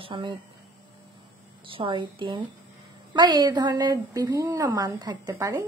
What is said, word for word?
দশমিক ছয় তিন বা এই ধরনের বিভিন্ন মান থাকতে পারে।